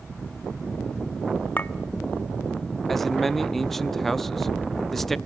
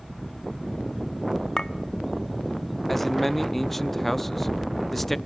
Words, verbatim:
As in many ancient houses, the step